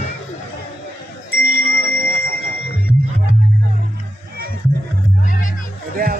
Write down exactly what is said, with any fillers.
Yeah.